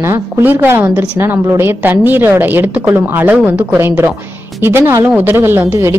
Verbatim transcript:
குளிர்காலம் வந்துருச்சுன்னா நம்மளுடைய தண்ணீரோட எடுத்துக்கொள்ளும் அளவு வந்து குறைந்துரும். இதனாலும் உதடுகள்ல வந்து வெடி